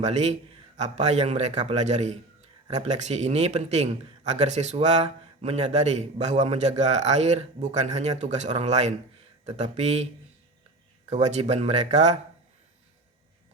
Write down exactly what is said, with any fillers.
kembali apa yang mereka pelajari. Refleksi ini penting agar siswa menyadari bahwa menjaga air bukan hanya tugas orang lain, tetapi kewajiban mereka